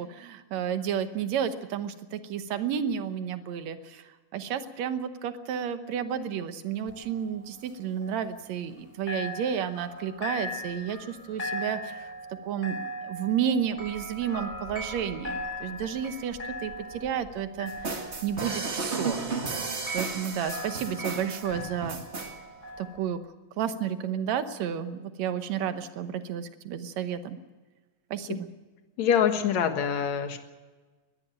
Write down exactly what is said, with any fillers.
э, делать, не делать, потому что такие сомнения у меня были. А сейчас прям вот как-то приободрилась. Мне очень действительно нравится и, и твоя идея, она откликается, и я чувствую себя в таком, в менее уязвимом положении. То есть даже если я что-то и потеряю, то это не будет все. Поэтому да, спасибо тебе большое за такую классную рекомендацию. Вот я очень рада, что обратилась к тебе за советом. Спасибо. Я очень рада,